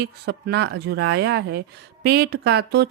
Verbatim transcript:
एक सपना अजुराया है, पेट का तो